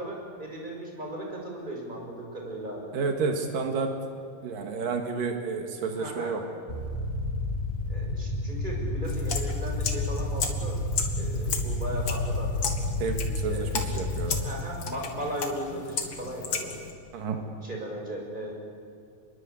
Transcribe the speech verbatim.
edinilmiş mallara katılmıyorsun anladığım kadarıyla abi. Evet, evet, standart, yani herhangi bir e, Ha, sözleşme yok. e, ç- çünkü biliyorsun yöneticiler de şey falan muhabbeti var. E, bu bayağı patladı. Ev sözleşmesi yapıyor. Ha, ha, ma- mal ayrılığını falan yapıyorlar. Aha. Şeyden önce. E,